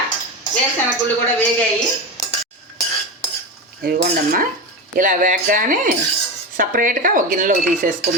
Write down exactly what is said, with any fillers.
వేరుశనగ గుళ్ళు కూడా వేగాయి. ఇదిగోండమ్మా ఇలా వేగగానే సపరేట్గా ఒక గిన్నెలోకి తీసేసుకుందాం.